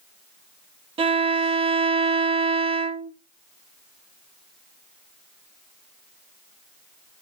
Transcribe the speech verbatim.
(no speech)